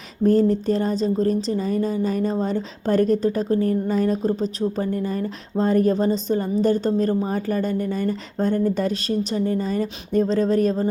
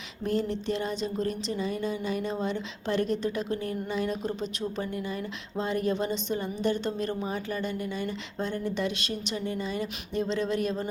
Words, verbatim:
మీ నిత్యరాజ్యం గురించి నాయన నాయన వారు పరిగెత్తుటకు నేను నాయన కృప చూపండి నాయన. వారి యవనస్తులందరితో మీరు మాట్లాడండి నాయన, వారిని దర్శించండి నాయన. ఎవరెవరి యవన